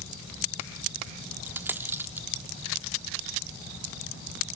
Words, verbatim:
(no speech)